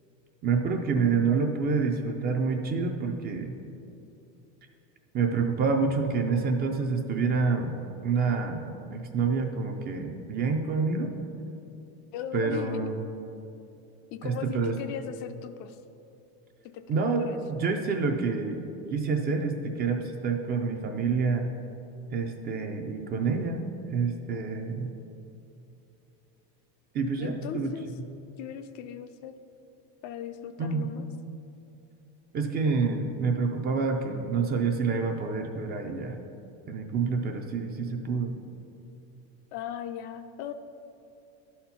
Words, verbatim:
Me acuerdo que medio no lo pude disfrutar muy chido porque me preocupaba mucho que en ese entonces estuviera una exnovia como que bien conmigo, Uy, pero ¿y cómo este, así? pero ¿Qué es- querías hacer tú, pues? ¿Qué te pegó por no, eso? yo hice lo que quise hacer, este, que era pues estar con mi familia, este, y con ella, este, y pues Y ya, estuvo chido. entonces, ¿qué hubieras querido hacer para disfrutarlo Mm. más? Es que me preocupaba que no sabía si la iba a poder ver a ella en mi cumple, pero sí, sí se pudo. Ah, ya.